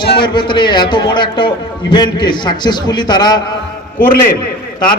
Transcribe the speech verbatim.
সময়ের ভেতরে এত বড় একটা ইভেন্টকে সাকসেসফুলি তারা করলেন, তার